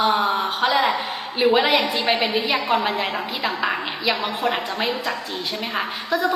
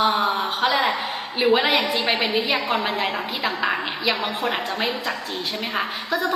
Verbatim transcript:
เอ่อเขาเรียกอะไรหรือว่าเราอย่างจีไปเป็นวิทยากรบรรยายตามที่ต่างๆเนี่ยอย่างบางคนอาจจะไม่รู้จักจีใช่ไหมคะก็จะ